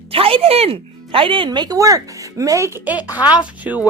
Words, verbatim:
Titan! Titan, make it work. Make it have to work.